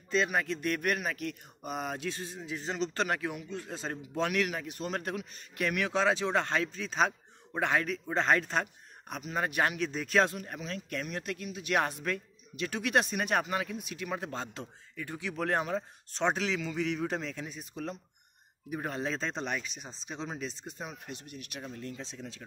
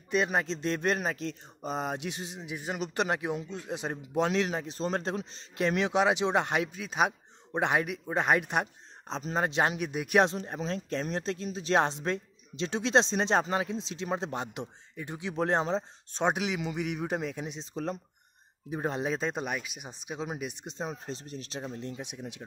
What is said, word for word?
তের নাকি দেবের নাকি যিশু যিশুচন্দ্র গুপ্তর নাকি অঙ্কুশ সরি বনির নাকি সোমের দেখুন ক্যামিও করা আছে। ওটা হাইপ্রি থাক, ওটা হাইড ওটা হাইড থাক, আপনারা যান গিয়ে দেখে আসুন। এবং হ্যাঁ ক্যামিওতে কিন্তু যে আসবে যেটুকুই তার সিন আছে আপনারা কিন্তু সিটি মারতে বাধ্য। এটুকুই বলে আমরা শর্টলি মুভি রিভিউটা আমি এখানে শেষ করলাম। যদি ভিডিও ভালো লাগে থাকে তো লাইক সাবস্ক্রাইব করবেন। ডেসক্রিপশনে আমার ফেসবুক ইনস্টাগ্রামে লিঙ্ক আছে, সেখানে